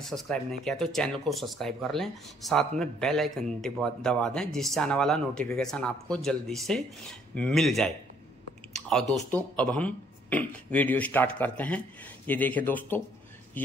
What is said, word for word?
Subscribe नहीं किया तो चैनल को सब्सक्राइब कर लें, साथ में बेल आइकन दबा दें जिससे आने वाला नोटिफिकेशन आपको जल्दी से मिल जाए। और दोस्तों अब हम वीडियो स्टार्ट करते हैं। ये देखिए दोस्तों,